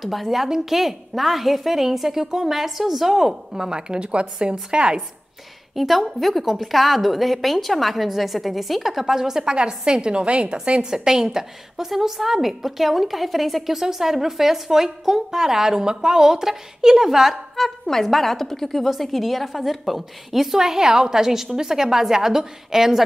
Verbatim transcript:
Baseado em quê? Na referência que o comércio usou, uma máquina de quatrocentos reais. Então, viu que complicado? De repente, a máquina de duzentos e setenta e cinco é capaz de você pagar cento e noventa, cento e setenta. Você não sabe, porque a única referência que o seu cérebro fez foi comparar uma com a outra e levar a mais barato, porque o que você queria era fazer pão. Isso é real, tá, gente? Tudo isso aqui é baseado é, nos